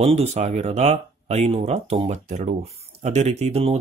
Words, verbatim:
ಒಂದು ಸಾವಿರದ ಐನೂರ ತೊಂಬತ್ತೆರಡು. ಅದೇ ರೀತಿ ಇದನ್ನು